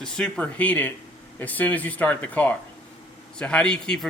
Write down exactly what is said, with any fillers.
to superheat it as soon as you start the car. So how do you keep from